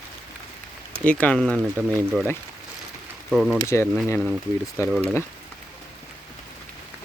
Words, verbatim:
ഈ കാണുന്നതാണ് കേട്ടോ മെയിൻ റോഡ്. റോഡിനോട് ചേർന്ന് തന്നെയാണ് നമുക്ക് വീട് സ്ഥലമുള്ളത്.